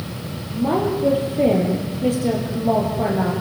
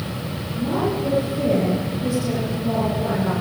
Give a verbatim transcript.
My good friend, Mister Montparnasse,